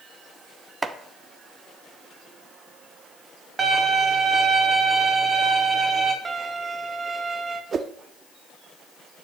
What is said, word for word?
(no speech)